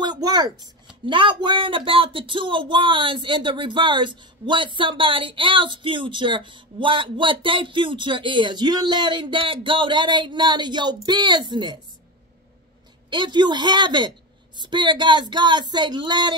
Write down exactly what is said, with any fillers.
it works. Not worrying about the Two of Wands in the reverse, what somebody else's future, what, what their future is. You're letting that go. That ain't none of your business. If you haven't, Spirit guides, God say, let it